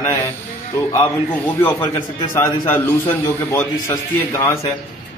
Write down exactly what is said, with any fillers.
है तो आप उनको वो भी ऑफर कर सकते हैं। साथ ही साथ लूसन जो कि बहुत ही सस्ती है घास है